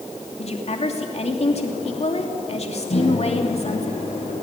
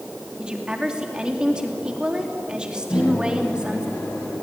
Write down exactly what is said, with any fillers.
Did you ever see anything to equal it as you steam away into sunset?